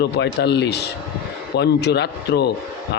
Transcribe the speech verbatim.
পঁয়তাল্লিশ, পঞ্চরাত্র